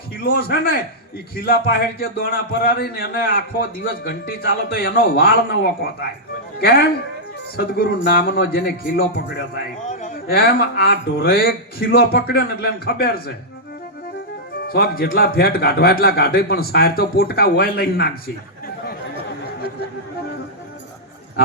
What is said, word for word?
ખીલો છે ને એ ખીલા પાહેડ કે દોણા પરારીને એને આખો દિવસ ઘંટી ચાલો તો એનો વાળ ન વકો થાય. કેમ? સદગુરુ નામનો જેને ખીલો પકડ્યો થાય. એમ આ ઢોરે ખીલો પકડ્યો ને એટલે એને ખબર છે શોખ જેટલા ફેટ કાઢવા એટલા કાઢે પણ સાર તો પોટકા હોય લઈને નાખશે.